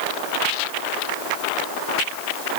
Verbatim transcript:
(no speech)